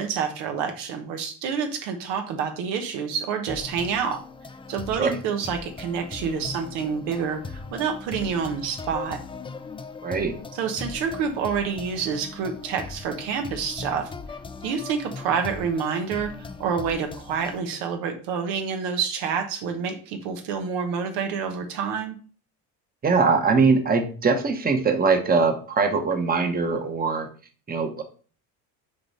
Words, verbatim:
After election where students can talk about the issues or just hang out. So voting Sure. feels like it connects you to something bigger without putting you on the spot. Right. So since your group already uses group text for campus stuff, do you think a private reminder or a way to quietly celebrate voting in those chats would make people feel more motivated over time? Yeah, I mean, I definitely think that like a private reminder or, you know,